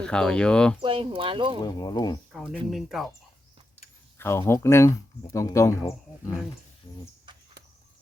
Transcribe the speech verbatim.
เข่าอยู่กล้วยหัวลุงกล้วยหัวลุงเข่าหนึ่งหนึ่งเก่าเข่าหกหนึ่งตรงตรงหกหนึ่ง